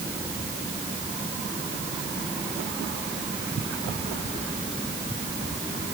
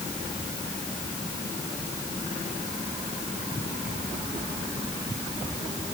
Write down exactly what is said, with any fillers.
(no speech)